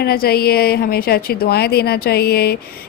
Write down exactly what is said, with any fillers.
रहना चाहिए, हमेशा अच्छी दुआएं देना चाहिए